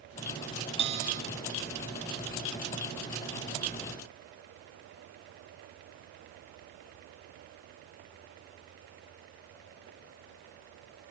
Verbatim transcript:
(no speech)